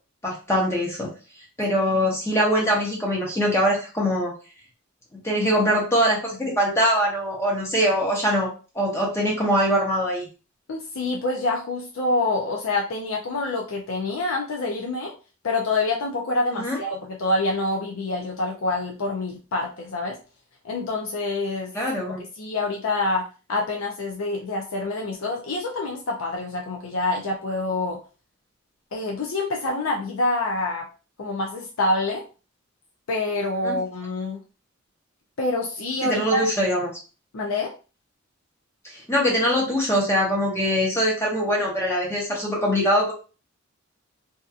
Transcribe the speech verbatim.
bastante eso. Pero sí, la vuelta a México, me imagino que ahora estás como, tenés que comprar todas las cosas que te faltaban, o, o no sé, o, o ya no, o, o tenés como algo armado ahí. Sí, pues ya justo, o sea, tenía como lo que tenía antes de irme, pero todavía tampoco era Ujú. demasiado, porque todavía no vivía yo tal cual por mi parte, ¿sabes? Entonces, como que Claro. sí, ahorita apenas es de, de hacerme de mis cosas. Y eso también está padre, o sea, como que ya, ya puedo, eh, pues sí, empezar una vida como más estable, pero, Ujú. mm, pero sí, Sí, tener lo ahorita, tuyo, digamos. ¿mandé? No, que tener lo tuyo, o sea, como que eso debe estar muy bueno, pero a la vez debe ser súper complicado.